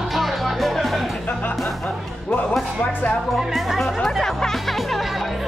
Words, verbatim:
What, what's, what's the apple? What's the apple?